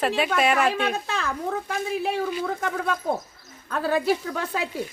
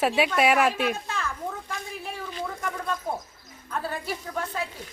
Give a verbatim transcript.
ಸದ್ಯಕ್ಕೆ ತಯಾರಾತಿ ಮೂರಕ್ಕೆ ಅಂದ್ರೆ ಇಲ್ಲೇ ಇವ್ರು ಮೂರಕ್ಕೆ ಬಿಡ್ಬೇಕು ಅದು ರಿಜಿಸ್ಟರ್ ಬಸ್ ಐತಿ